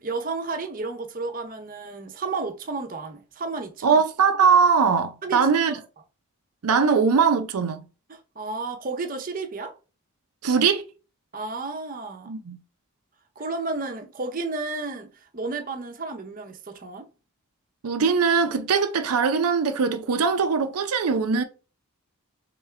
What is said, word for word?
여성 할인 이런 거 들어가면은 사만 오천 원도 안 해. 사만 이천 원. 어, 싸다. 하긴 진짜 나는, 싸. 나는 오만 오천 원. 아, 구도 시립이야? 구립? 아, 그러면은 거기는 너네 반은 사람 몇 명 있어, 정원? 우리는 그때그때 다르긴 하는데 그래도 고정적으로 꾸준히 오는